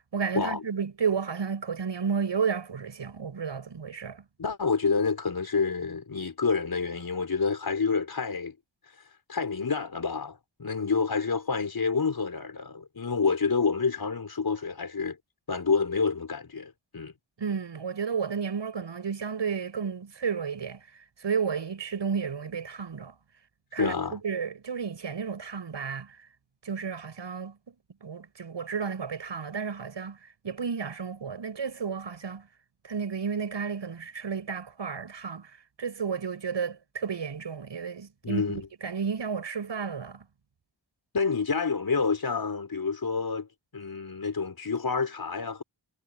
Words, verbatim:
我感觉它哇，是不是对我好像口腔黏膜也有点儿腐蚀性，我不知道怎么回事儿。那我觉得那可能是你个人的原因，我觉得还是有点太太敏感了吧？那你就还是要换一些温和点儿的，因为我觉得我们日常用漱口水还是蛮多的，没有什么感觉。嗯。嗯，我觉得我的黏膜可能就相对更脆弱一点，所以我一吃东西也容易被烫着。看来就是啊。是就是以前那种烫吧，就是好像不就是我知道那会儿被烫了，但是好像也不影响生活。但这次我好像他那个因为那咖喱可能是吃了一大块儿烫，这次我就觉得特别严重，因为因嗯。为感觉影响我吃饭了。那你家有没有像比如说嗯那种菊花茶呀？